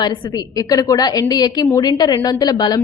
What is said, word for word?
పరిస్థితి. ఇక్కడ కూడా ఎన్డీఏకి మూడింట రెండొంతుల బలం